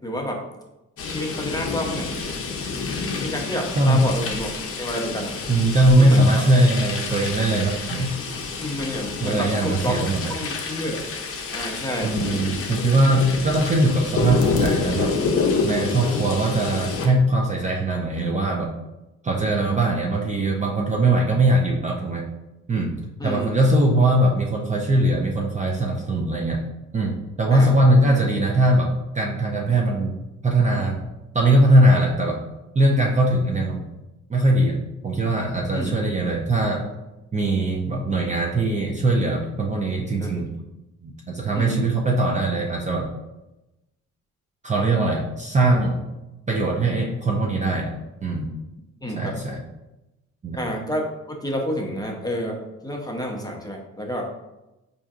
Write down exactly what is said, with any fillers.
หรือว่าแบบชีวิตมันน่ากว้างอย่างที่แบบเราบอกเลยบอกในวันเดียวกันก็ไม่สามารถช่วยอะไรตัวเองได้เลยมันอย่างมันหลายอย่างต้องเลือกอ่าใช่ผมคิดว่าก็ต้องขึ้นอยู่กับสภาพจิตใจแบบในครอบครัวว่าจะให้ความใส่ใจขนาดไหนหรือว่าแบบเขาเจออะไรมาบ้างเนี่ยบางทีบางคนทนไม่ไหวก็ไม่อยากอยู่แล้วถูกไหมอืมแต่บางคนก็สู้เพราะว่าแบบมีคนคอยช่วยเหลือมีคนคอยสนับสนุนอะไรเงี้ยอืมแต่ว่าสักวันหนึ่งก็อาจจะดีนะถ้าแบบการทางการแพทย์มันพัฒนาตอนนี้ก็พัฒนาแหละแต่แบบเรื่องการเข้าถึงเนี่ยไม่ค่อยดีผมคิดว่าอาจจะช่วยได้เยอะเลยถ้ามีแบบหน่วยงานที่ช่วยเหลือคนพวกนี้จริงๆอาจจะทำให้ชีวิตเขาไปต่อได้เลยอาจจะแบบเขาเรียกว่าอะไรสร้างประโยชน์ให้คนพวกนี้ได้อืมอืมครับใช่อ่าก็เมื่อกี้เราพูดถึงนะเออเรื่องความน่าสงสารใช่ไหมแล้วก็